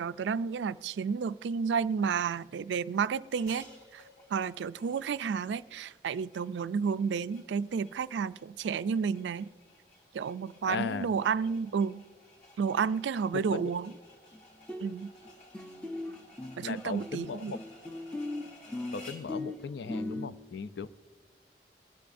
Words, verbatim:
Kiểu tớ đang nghĩ là chiến lược kinh doanh mà để về marketing ấy, hoặc là kiểu thu hút khách hàng ấy. Tại vì tớ muốn hướng đến cái tệp khách hàng kiểu trẻ như mình này, kiểu một quán À, đồ ăn, ừ, đồ ăn kết hợp với một đồ mình uống, ừ, ở là trung tâm một cậu tính tí. mở một cậu tính mở một cái nhà hàng đúng không? Vậy kiểu